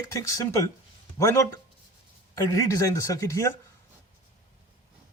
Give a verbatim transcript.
things simple, why not I redesign the circuit here.